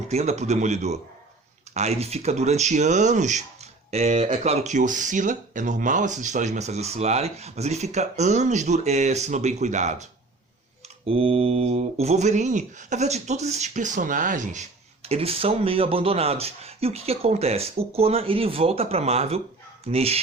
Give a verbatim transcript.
contenda para o Demolidor. Aí ele fica durante anos, é, é claro que oscila, é normal essas histórias de mensagens oscilarem, mas ele fica anos do, é, sendo bem cuidado. O, o Wolverine, na verdade todos esses personagens, eles são meio abandonados. E o que, que acontece? O Conan ele volta para a Marvel neste